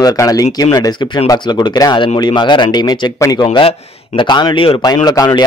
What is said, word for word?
அதற்கான லிங்கையும் நான் டிஸ்கிரிப்ஷன் பாக்ஸில் கொடுக்குறேன். அதன் மூலியமாக ரெண்டையுமே செக் பண்ணிக்கோங்க. இந்த காணொலி ஒரு பயனுள்ள காணொலியாக